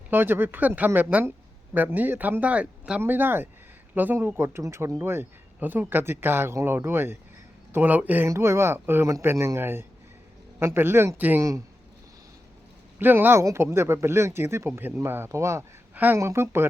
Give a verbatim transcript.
เราจะไปเพื่อนทำแบบนั้นแบบนี้ทำได้ทำไม่ได้เราต้องดูกฎชุมชนด้วยเราต้องกติกาของเราด้วยตัวเราเองด้วยว่าเออมันเป็นยังไงมันเป็นเรื่องจริงเรื่องเล่าของผมเนี่ยเป็นเรื่องจริงที่ผมเห็นมาเพราะว่าห้างมันเพิ่งเปิด